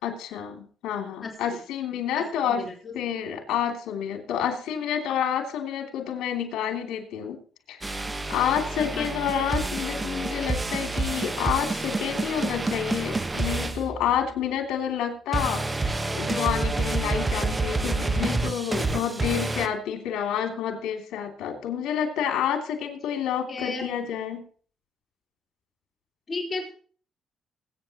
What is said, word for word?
अच्छा, हाँ, हाँ, अस्सी अस्सी मिनट अस्सी और मिनट उस फिर आठ सौ मिनट, तो अस्सी मिनट और आठ सौ मिनट को तो मैं निकाल ही देती हूँ। आठ सेकंड और आठ मिनट में मुझे लगता है कि आठ सेकंड ही होना चाहिए, नहीं तो आठ मिनट अगर लगता वो आने के लिए लाइट आने में, फिर बिजली तो बहुत देर से आती, फिर आवाज़ बहुत देर से आता, तो मुझे लगता है आठ सेकंड को ही लॉक कर है, दिया जाए। ठीक है।